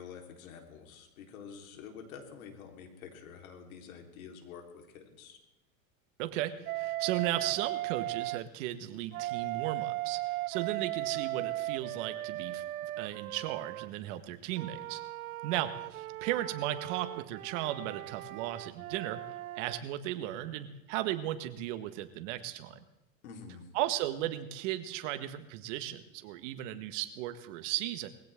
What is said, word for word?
life examples, because it would definitely help me picture how these ideas work with kids. Okay, so now some coaches have kids lead team warm-ups, so then they can see what it feels like to be uh, in charge and then help their teammates. Now, parents might talk with their child about a tough loss at dinner, asking what they learned and how they want to deal with it the next time. Mm-hmm. Also, letting kids try different positions or even a new sport for a season